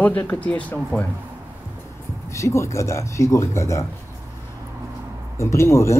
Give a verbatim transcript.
Onde cât este un poem? Sigur că da, sigur că da. În primul rând,